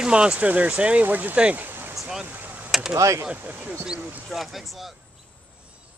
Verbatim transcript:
Monster there, Sammy. What'd you think? It's fun. I like it. Should have seen him with the truck. Thanks a lot.